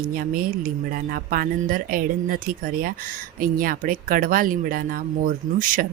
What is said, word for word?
અહીંયા મેં લીમડાના પાન અંદર એડ નથી કર્યા. અહીંયા આપણે કડવા લીમડાના મોરનું શરબત